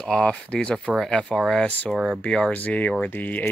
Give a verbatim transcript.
off. These are for F R S or B R Z or the